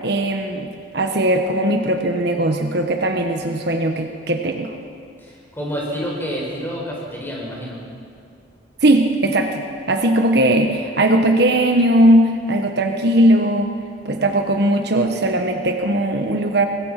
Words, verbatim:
eh, hacer como mi propio negocio. Creo que también es un sueño que, que tengo. Como estilo que, estilo cafetería, me imagino. Sí, exacto. Así como que algo pequeño, algo tranquilo, pues tampoco mucho, solamente como un lugar